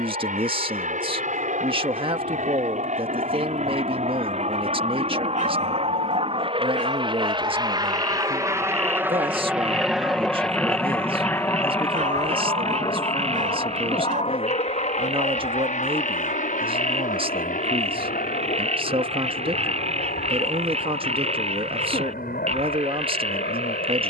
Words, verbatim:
Used in this sense, we shall have to hold that the thing may be known when its nature is not known, or at any rate is not known completely. Thus, when knowledge of what is has become less than it was formerly supposed to be, our knowledge of what may be has enormously increased. Self-contradictory, but only contradictory of certain rather obstinate mental prejudices.